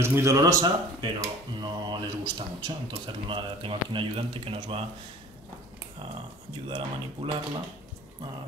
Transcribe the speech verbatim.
Es muy dolorosa, pero no les gusta mucho, entonces una, tengo aquí un ayudante que nos va a ayudar a manipularla.